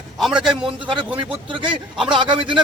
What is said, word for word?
আমরা চাই মন্ত্রী ভূমিপুত্রকেই আমরা আগামী দিনে